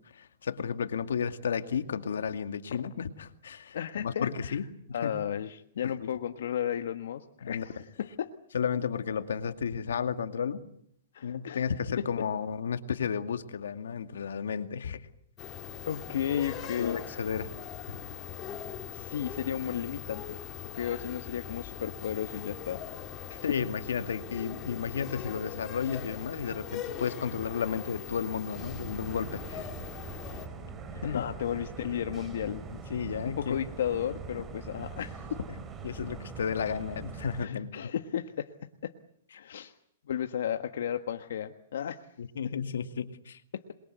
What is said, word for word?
O sea, por ejemplo, que no pudieras estar aquí, controlar a alguien de China, más porque sí. Ay, ya no puedo controlar a Elon Musk. Ándale. Solamente porque lo pensaste y dices, ah, lo controlo. No que tengas que hacer como una especie de búsqueda, ¿no? Entre la mente Ok, para ok. acceder. Sí, sería un buen limitante. Porque si no sería como súper poderoso y ya está. Sí, imagínate, que- imagínate si lo desarrollas y demás, y de repente puedes controlar la mente de todo el mundo, ¿no? De un golpe. No, te volviste líder mundial. Sí, Un ya, poco ¿quién? dictador, pero pues ajá. Y eso es lo que usted dé la gana, literalmente. Vuelves a, a crear Pangea. Ah, Sí, sí, sí.